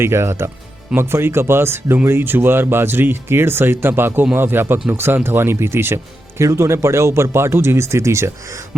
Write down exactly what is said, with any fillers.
થઈ ગયા હતા। મગફળી, કપાસ, ડુંગળી, જુવાર, બાજરી, કેળ સહિતના પાકોમાં વ્યાપક નુકસાન થવાની ભીતિ છે। ખેડૂતોને પડ્યા ઉપર પાટું જેવી સ્થિતિ છે।